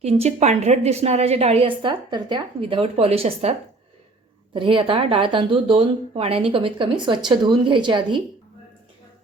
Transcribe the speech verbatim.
किंचित पांढरट दिसणाऱ्या ज्या डाळी असतात तर त्या विदाऊट पॉलिश असतात. तर हे आता डाळ तांदूळ दोन पाण्याने कमीत कमी स्वच्छ धुवून घ्यायचे आधी.